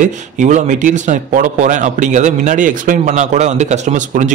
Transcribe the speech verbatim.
இவ்வளோ மெட்டீரியல்ஸ் நான் போட போகிறேன் அப்படிங்கிறத முன்னாடியே எக்ஸ்பிளைன் பண்ணால் கூட வந்து கஸ்டமர்ஸ் புரிஞ்சு